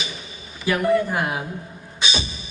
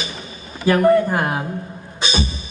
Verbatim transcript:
ยังไม่ได้ถาม